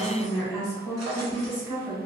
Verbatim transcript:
in their asphalt will be discovered.